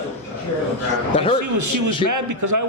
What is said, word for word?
That hurt. She was, she was she, mad because I